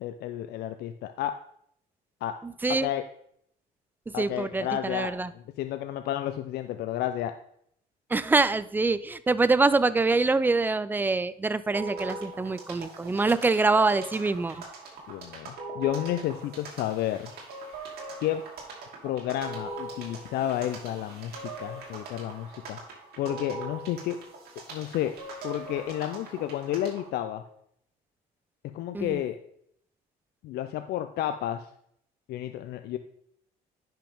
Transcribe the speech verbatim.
el, el, el artista. Ah, ah, ok, Sí, sí, ok, pobre artista, la gracias. verdad. Siento que no me pagan lo suficiente, pero gracias. Sí, después te paso para que veáis los videos de, de referencia que él hacía, están muy cómicos. Y más los que él grababa de sí mismo. Dios mío. Yo necesito saber qué programa utilizaba él para la música, editar la música. Porque no sé qué, no sé, porque en la música cuando él la editaba, es como Ujú. que lo hacía por capas. Yo necesito, yo